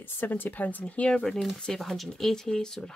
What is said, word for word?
seventy pounds in here, we're going to save one hundred and eighty, so we're